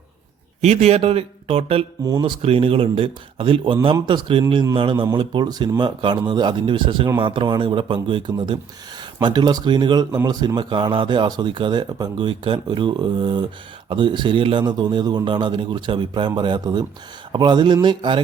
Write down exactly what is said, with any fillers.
ഈ തിയേറ്ററിൽ ടോട്ടൽ മൂന്ന് സ്ക്രീനുകളുണ്ട്. അതിൽ ഒന്നാമത്തെ സ്ക്രീനിൽ നിന്നാണ് നമ്മളിപ്പോൾ സിനിമ കാണുന്നത്. അതിൻ്റെ വിശേഷങ്ങൾ മാത്രമാണ് ഇവിടെ പങ്കുവയ്ക്കുന്നത്. മറ്റുള്ള സ്ക്രീനുകൾ നമ്മൾ സിനിമ കാണാതെ ആസ്വദിക്കാതെ പങ്കുവയ്ക്കാൻ ഒരു അത് ശരിയല്ല എന്ന് തോന്നിയത് കൊണ്ടാണ് അതിനെക്കുറിച്ച് അഭിപ്രായം പറയാത്തത്. അപ്പോൾ അതിൽ നിന്ന്